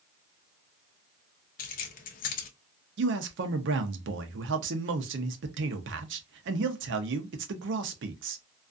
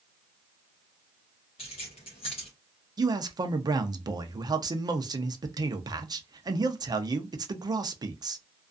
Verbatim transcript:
You ask Farmer Brown's boy who helps him most in his potato patch, and he'll tell you it's the grosbeaks.